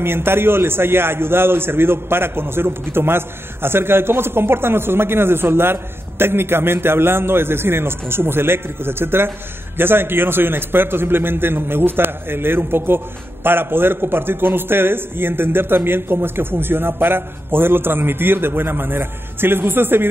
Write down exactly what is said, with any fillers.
Mi inventario les haya ayudado y servido para conocer un poquito más acerca de cómo se comportan nuestras máquinas de soldar técnicamente hablando, es decir, en los consumos eléctricos, etcétera. Ya saben que yo no soy un experto, simplemente me gusta leer un poco para poder compartir con ustedes y entender también cómo es que funciona para poderlo transmitir de buena manera. Si les gustó este video,